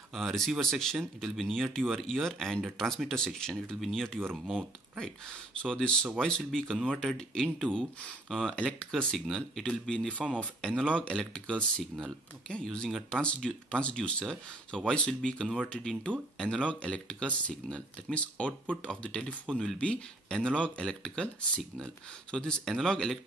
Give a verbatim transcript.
Uh, receiver section, it will be near to your ear, and uh, transmitter section, it will be near to your mouth, right? So this uh, voice will be converted into uh, electrical signal. It will be in the form of analog electrical signal, okay, using a transdu transducer. So voice will be converted into analog electrical signal. That means output of the telephone will be analog electrical signal. So this analog electrical